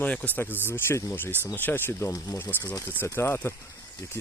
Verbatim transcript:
Воно якось так звучить, може і сумасшедший дом, можна сказати, це театр.